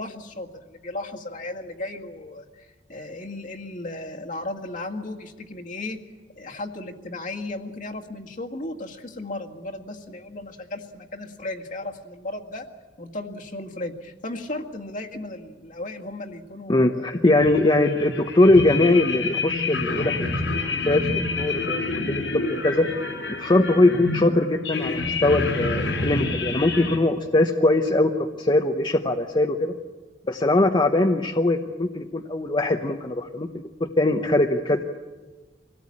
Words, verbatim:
بيلاحظ شاطر، اللي بيلاحظ العيان اللي جاي له ايه الاعراض اللي عنده، بيشتكي من ايه، حالته الاجتماعيه، ممكن يعرف من شغله تشخيص المرض، مجرد بس ما يقول له انا شغال في المكان الفلاني فيعرف ان المرض ده مرتبط بالشغل الفلاني. فمش شرط ان دايما الاوائل هم اللي يكونوا مم. يعني يعني الدكتور الجامعي اللي بيخش يقول لك الاستاذ دكتور كليه الطب كذا، مش شرط هو يكون شاطر جدا على مستوى الكلينيكال، يعني ممكن يكون هو استاذ كويس قوي بروفيسور وبيشرف على رسائل وكده، بس لو انا تعبان مش هو ممكن يكون اول واحد ممكن اروح له، ممكن دكتور تاني خارج الكادر